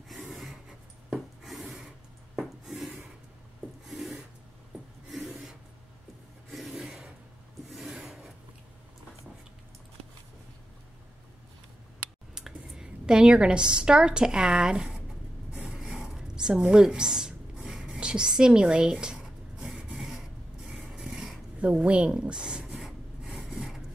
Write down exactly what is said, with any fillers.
Then you're going to start to add some loops to simulate the wings.